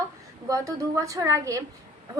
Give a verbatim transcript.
গত দু বছর আগে